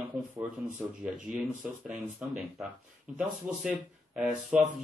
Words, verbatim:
conforto no seu dia a dia e nos seus treinos também, tá? Então, se você é, sofre